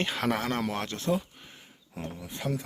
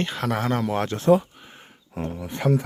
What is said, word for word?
하나하나 모아줘서 어, 삼,